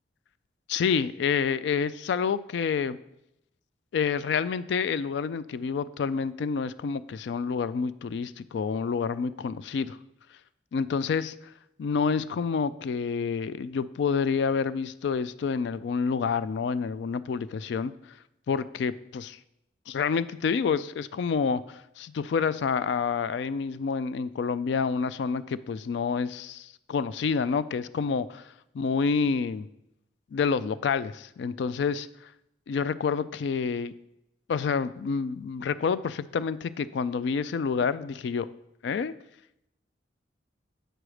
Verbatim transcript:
Sí, eh, es algo que eh, realmente el lugar en el que vivo actualmente no es como que sea un lugar muy turístico o un lugar muy conocido. Entonces, no es como que yo podría haber visto esto en algún lugar, ¿no? En alguna publicación, porque pues realmente te digo, es, es como si tú fueras a, a- ahí mismo en, en Colombia a una zona que pues no es conocida, ¿no? Que es como muy de los locales. Entonces, yo recuerdo que, o sea, mm, recuerdo perfectamente que cuando vi ese lugar dije yo, ¿eh?